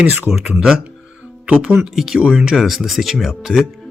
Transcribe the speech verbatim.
Tenis kortunda topun iki oyuncu arasında seçim yaptığı